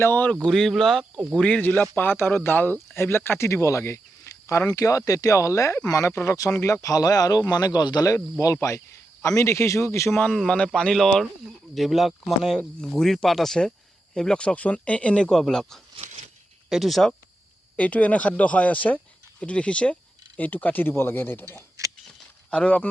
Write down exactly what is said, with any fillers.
গুৰিবিলাক গুৰিৰ যিবিলাক পাত আৰু ডাল সেইবিলাক কাটি দিব লাগে কাৰণ কিয় তেতিয়াহ'লে মানে প্ৰডাকশ্যনবিলাক ভাল হয় আৰু মানে গছডালে বল পায় আমি দেখিছোঁ কিছুমান মানে পানীলাওৰ যিবিলাক মানে গুৰিৰ পাত আছে সেইবিলাক চাওকচোন এনেকুৱাবিলাক এইটো চাওক এইটো এনে খাদ্য খাই আছে এইটো দেখিছে এইটো কাটি দিব লাগে এনেদৰে আৰু